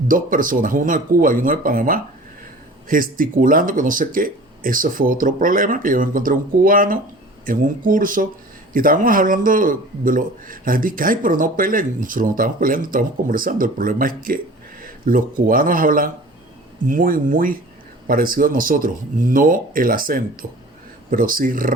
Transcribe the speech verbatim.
dos personas, uno de Cuba y uno de Panamá, gesticulando que no sé qué. Eso fue otro problema, que yo me encontré un cubano en un curso y estábamos hablando de lo, la gente dice, ay, pero no peleen. Nosotros no estamos peleando, estamos conversando. El problema es que los cubanos hablan muy, muy parecido a nosotros, no el acento, pero sí